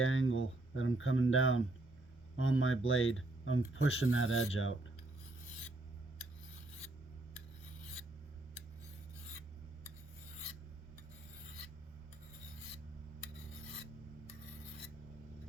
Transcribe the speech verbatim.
angle that I'm coming down on my blade. I'm pushing that edge out.